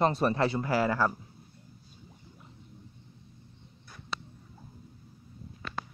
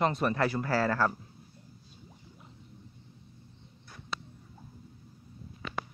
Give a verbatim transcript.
ช่องสวนไทยชุมแพนะครับ